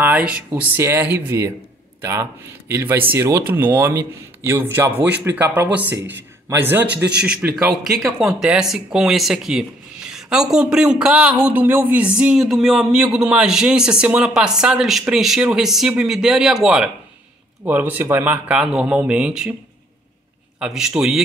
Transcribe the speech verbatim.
mais o C R V, tá? Ele vai ser outro nome e eu já vou explicar para vocês. Mas antes, deixa eu explicar o que que acontece com esse aqui. Ah, eu comprei um carro do meu vizinho, do meu amigo, de uma agência, semana passada eles preencheram o recibo e me deram, e agora? Agora você vai marcar normalmente a vistoria